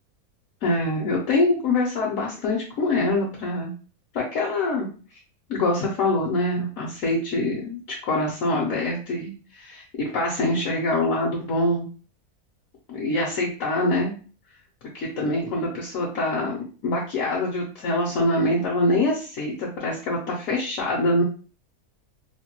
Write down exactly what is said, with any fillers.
É, eu tenho conversado bastante com ela pra pra que ela, igual você falou, né, aceite de coração aberto e e passe a enxergar o lado bom e aceitar, né, porque também quando a pessoa tá baqueada de outro relacionamento, ela nem aceita, parece que ela tá fechada.